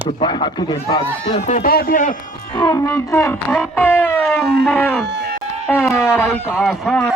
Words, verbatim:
Goodbye, happy game pass. Oh my God!